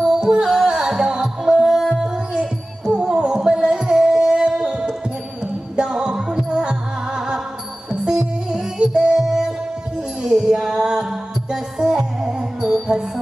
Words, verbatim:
ว่าดอกไม้ผู้แมลงเห็นดอกกุหลาบสีแดงที่อยากจะแสงผสม